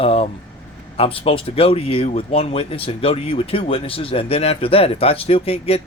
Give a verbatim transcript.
um, I'm supposed to go to you with one witness and go to you with two witnesses, and then after that, if I still can't get